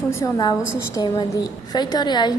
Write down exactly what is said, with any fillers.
funcionava o sistema de feitoriais